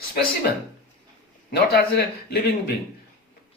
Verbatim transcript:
specimen, not as a living being.